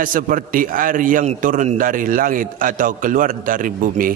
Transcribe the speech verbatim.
seperti air yang turun dari langit atau keluar dari bumi.